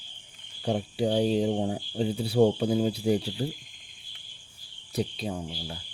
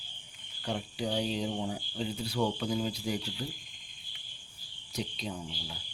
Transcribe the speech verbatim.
കറക്റ്റായി ഏറ് പോകണം. ഒരിത്തിരി സോപ്പ് എന്തെങ്കിലും വെച്ച് തേച്ചിട്ട് ചെക്ക് ചെയ്യണം. നമ്മൾ കണ്ട